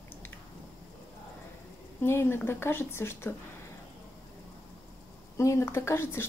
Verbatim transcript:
Мне иногда кажется, что... Мне иногда кажется, что